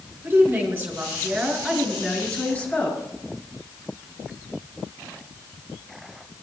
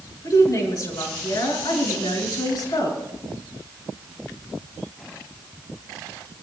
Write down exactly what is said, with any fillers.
Good evening, Mister Lockyer. I didn't know you till you spoke.